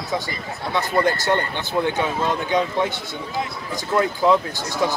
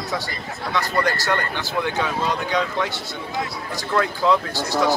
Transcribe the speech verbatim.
Fantastic, and that's why they're excelling. That's why they're going well. They're going places, and it's a great club. It's, it's done